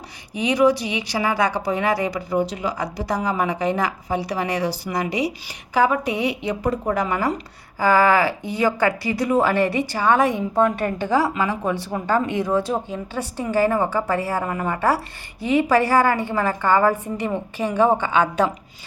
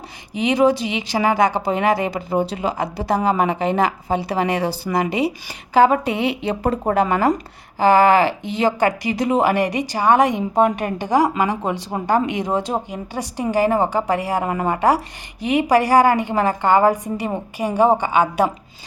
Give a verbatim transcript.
ఈరోజు ఈ క్షణం రాకపోయినా రేపటి రోజుల్లో అద్భుతంగా మనకైనా ఫలితం అనేది వస్తుందండి. కాబట్టి ఎప్పుడు కూడా మనం ఈ యొక్క తిథులు అనేది చాలా ఇంపార్టెంట్గా మనం కొలుసుకుంటాం. ఈరోజు ఒక ఇంట్రెస్టింగ్ అయిన ఒక పరిహారం అన్నమాట. ఈ పరిహారానికి మనకు కావాల్సింది ముఖ్యంగా ఒక అద్దం.